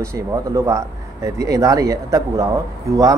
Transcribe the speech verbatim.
She bought the Lova, the Endalia, Takura, you are